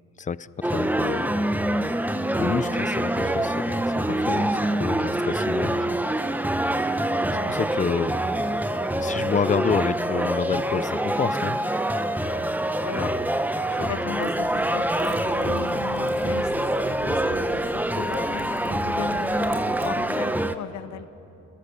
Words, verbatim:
C'est vrai que c'est pas trop c'est les muscles, c'est c'est c'est c'est un peu trop trop stressant. C'est pour ça que si je bois un verre d'eau avec, heu, un verre d'alcool, ça compense, non?